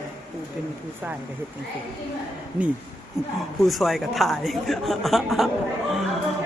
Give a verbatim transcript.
กูเป็นผู้ชายกับเห็ดจังซี่นี่ผู้ซอยกับถ่าย